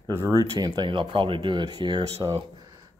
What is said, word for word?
there's routine things. I'll probably do it here. So